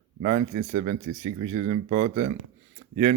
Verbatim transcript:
nineteen seventy-six, which is important. You